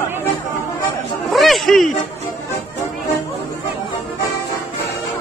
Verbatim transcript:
Whee!